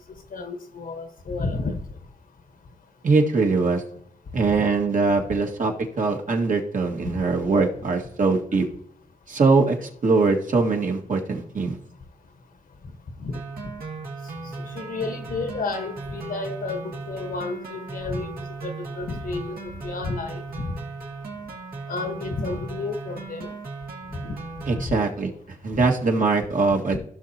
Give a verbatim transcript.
systems was so elemental. It really was. And the philosophical undertone in her work are so deep, so explored so many important themes. So she really did. I feel like her books were ones you can revisit at different stages of your life and get something new from them. Exactly. That's the mark of a